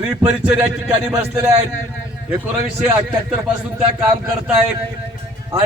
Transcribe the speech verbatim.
स्त्री परिचर या ठिकाणी बसलेले आहेत. एकोणीसशे अठ्ठ्याहत्तर पासून त्या काम करतायत.